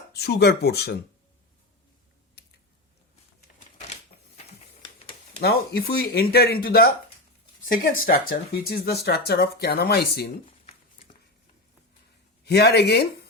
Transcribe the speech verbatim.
sugar portion. Now, if we enter into the second structure, which is the structure of kanamycin, here again